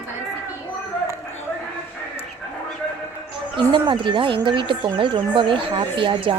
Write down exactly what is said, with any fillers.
இந்த மாதிரி தான் எங்கள் வீட்டு பொங்கல் ரொம்பவே ஹாப்பியாக ஜா